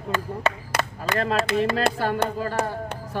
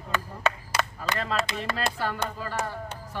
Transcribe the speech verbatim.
అలాగే మా టీమ్మేట్స్ అందరూ కూడా